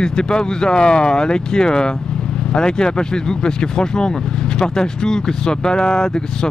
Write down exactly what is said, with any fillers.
N'hésitez pas à vous à, à liker euh, à liker la page Facebook parce que franchement je partage tout, que ce soit balade, que ce soit